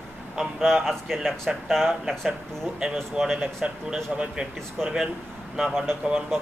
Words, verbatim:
আমরা আজকের লেকচারটা lecture to MS ওয়ার্ডের লেকচার টু সবাই প্র্যাকটিস করবেন, না পারলে কমেন্ট